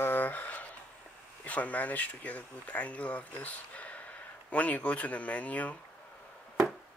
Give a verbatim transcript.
uh, if I manage to get a good angle of this, when you go to the menu,